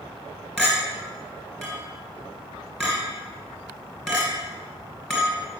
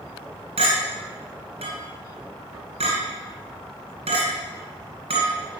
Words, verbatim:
(no speech)